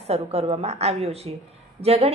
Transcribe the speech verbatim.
શરૂ કરવામાં આવ્યો છે. ઝઘડિયા